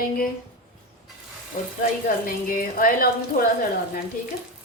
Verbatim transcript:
लेंगे और फ्राई कर लेंगे। ऑयल आपने थोड़ा सा डालना है, ठीक है।